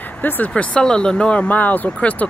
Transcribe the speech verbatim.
This is Priscilla Lenore Miles with Crystal